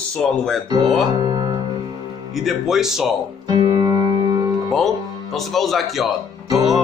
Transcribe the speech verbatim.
solo é Dó e depois Sol, tá bom? Então você vai usar aqui, ó, Dó,